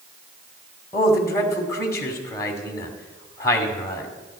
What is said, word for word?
Oh, the dreadful creatures, cried Lena, hiding her